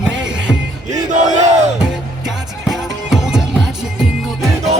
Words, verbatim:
이도현